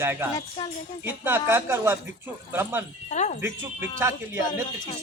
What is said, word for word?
जाएगा। इतना कहकर वह भिक्षु ब्राह्मण भिक्षु भिक्षा के लिए अन्यत्र